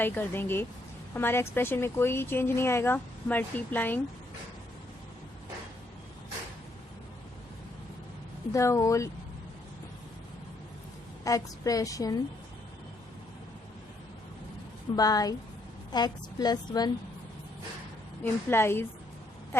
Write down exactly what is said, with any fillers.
कर देंगे, हमारे एक्सप्रेशन में कोई चेंज नहीं आएगा। Multiplying the whole expression by x plus one implies